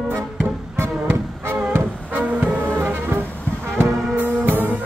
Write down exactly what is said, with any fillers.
(no speech)